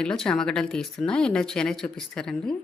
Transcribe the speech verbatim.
ఇలా చామగడ్డలు తీస్తున్నా ఎన్ని వచ్చాయనే చూపిస్తారండి.